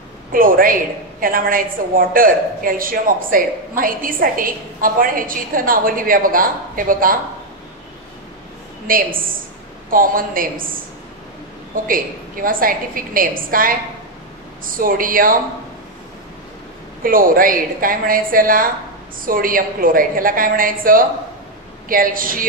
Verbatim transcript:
Chloride, ह्याला म्हणायचं water, calcium oxide. माहितीसाठी आपण ह्याची इथं नावं लिहूया बघा. हे बघा, नेम्स, कॉमन नेम्स, ओके, किंवा सायंटिफिक नेम्स. काय? Sodium chloride. काय म्हणायचं याला? Sodium chloride. ह्याला काय म्हणायचं? कॅल्शियम